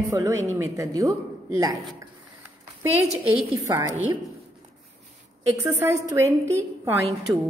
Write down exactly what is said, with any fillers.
Follow any method you like. Page eighty-five, exercise twenty point two.